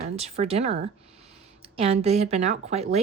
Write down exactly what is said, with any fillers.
for dinner, and they had been out quite late.